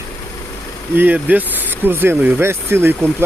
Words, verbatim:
І диск з корзиною, весь цілий комплект.